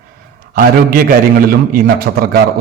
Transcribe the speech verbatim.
ആരോഗ്യ കാര്യങ്ങളിലും ഈ നക്ഷത്രക്കാർ